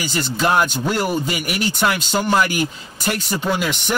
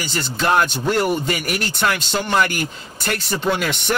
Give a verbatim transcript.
is God's will, then anytime somebody takes upon themselves